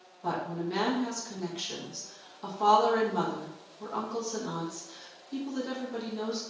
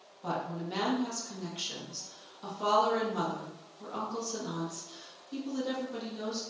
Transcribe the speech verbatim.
But when a man has connections, a father and mother, or uncles and aunts, people that everybody knows